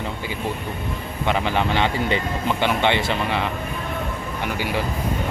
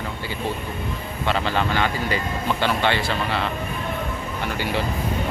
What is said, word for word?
ng ticket photo para malaman natin din at magtanong tayo sa mga ano din doon.